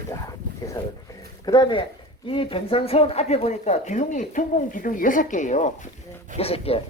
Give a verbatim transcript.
제설은. 그 다음에 이 병산서원 앞에 보니까 기둥이, 둥근 기둥이 여섯 개예요. 여섯 개.